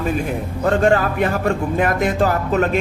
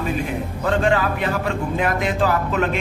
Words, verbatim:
शामिल है। और अगर आप यहाँ पर घूमने आते हैं तो आपको लगे